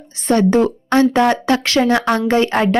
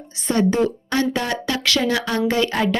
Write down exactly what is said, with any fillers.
ಸದ್ದು ಅಂತ ತಕ್ಷಣ ಅಂಗೈ ಅಡ್ಡ